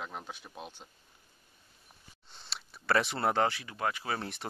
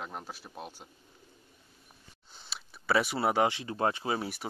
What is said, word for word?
Tak nám držte palce. Presu na další dubáčkové místo